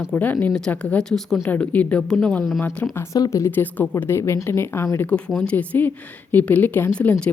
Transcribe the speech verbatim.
కూడా నిన్ను చక్కగా చూసుకుంటాడు. ఈ డబ్బున్న వాళ్ళని మాత్రం అసలు పెళ్లి చేసుకోకూడదే. వెంటనే ఆవిడకు ఫోన్ చేసి ఈ పెళ్లి క్యాన్సిల్ అని చెప్పి